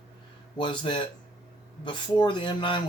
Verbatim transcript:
was that before the M nine